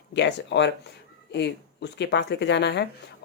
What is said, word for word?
gas और उसके पास लेके जाना है